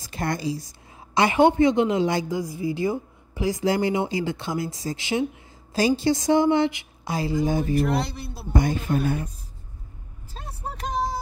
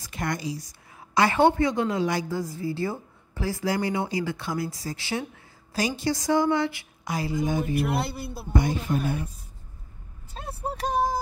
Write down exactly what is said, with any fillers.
car is. I hope you're gonna like this video. Please let me know in the comment section. Thank you so much. I love you all. Bye for now. Tesla car.